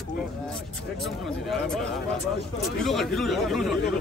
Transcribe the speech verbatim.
एकदम